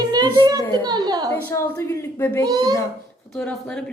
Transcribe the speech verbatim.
Nerede işte, yattın hala? beş altı günlük bebekti de. Fotoğrafları